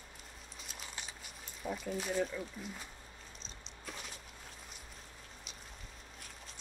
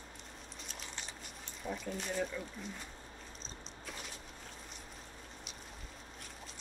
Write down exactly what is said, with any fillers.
If I can get it open.